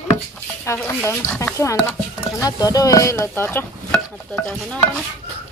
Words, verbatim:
à hôm đó ta chú ăn nó nó tổ đôi là tổ cho tổ cho nó nó